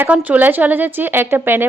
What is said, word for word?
এখন চুলায় চলে যাচ্ছি, একটা প্যানে